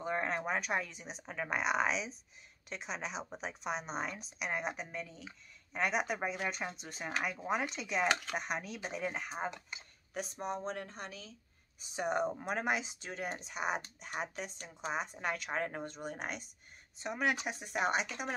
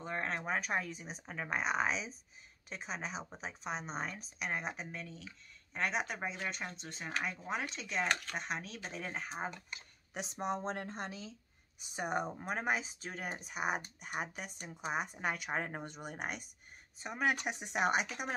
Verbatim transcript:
and I want to try using this under my eyes to kind of help with like fine lines. And I got the mini, and I got the regular translucent. I wanted to get the honey, but they didn't have the small one in honey. So one of my students had had this in class, and I tried it, and it was really nice. So I'm going to test this out. I think I'm going to